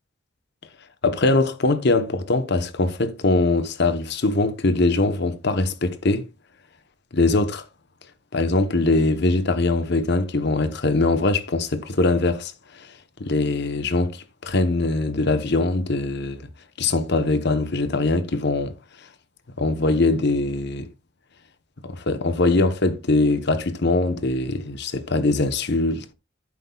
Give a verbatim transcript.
Après, un autre point qui est important parce qu'en fait, on, ça arrive souvent que les gens vont pas respecter les autres. Par exemple, les végétariens ou véganes qui vont être... Mais en vrai, je pense que c'est plutôt l'inverse. Les gens qui prennent euh, de la viande, euh, qui sont pas véganes ou végétariens, qui vont envoyer des... en fait, envoyer en fait des... gratuitement des, je sais pas, des insultes